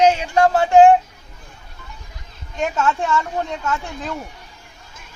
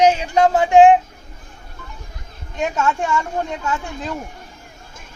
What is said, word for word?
એટલા માટે એક હાથે આલવું ને એક હાથે લેવું